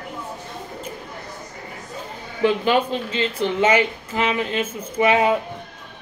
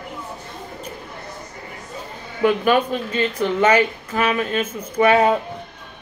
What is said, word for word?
But don't forget to like, comment, and subscribe.